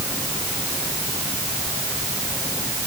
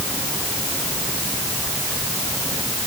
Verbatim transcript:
(no speech)